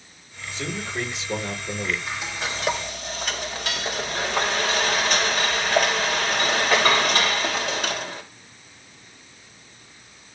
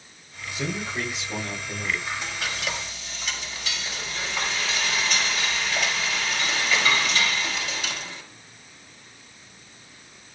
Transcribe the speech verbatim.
Soon the creek swung up in a river.